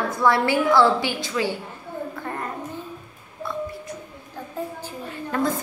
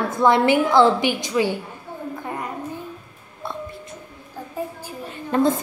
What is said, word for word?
Climbing a big tree. Climbing a big tree. A big tree. Number